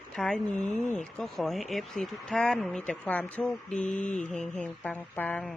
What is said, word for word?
ท้ายนี้ก็ขอให้ เอฟ ซี ทุกท่านมีแต่ความโชคดีเฮงๆปังๆ